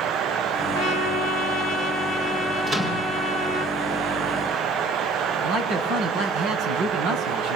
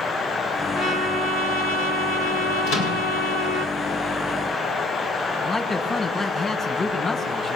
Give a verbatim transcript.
I like their fun of black hats and droopy mustaches.